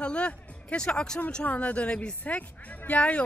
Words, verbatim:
Halı, keşke akşam uçağına dönebilsek. Yer yok.